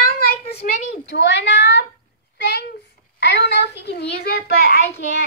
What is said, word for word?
Like this mini doorknob things. I don't know if you can use it, but I can't.